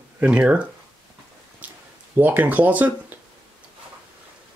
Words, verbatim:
in here. Walk-in closet.